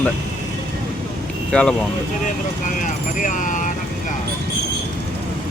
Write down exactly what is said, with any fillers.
చాలా బాగుంది.